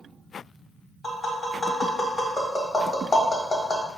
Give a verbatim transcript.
(no speech)